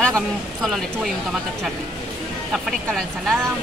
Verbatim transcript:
Ahora solo le echo un tomate cherry. Está fresca la ensalada.